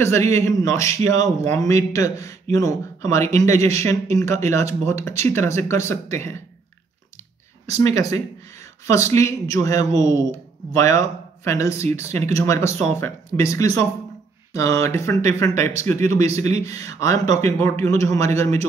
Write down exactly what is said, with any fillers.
के ज़रिए हम नौशिया, वॉमिट, यू नो हमारी इंडाइजेशन, इनका इलाज बहुत अच्छी तरह से कर सकते हैं। इसमें कैसे? फर्स्टली जो है वो वाया फेनल सीड्स, यानी कि जो हमारे पास सौंफ है, बेसिकली सौंफ डिफरेंट डिफरेंट टाइप्स की होती है। तो basically I am talking about you know जो हमारे घर में जो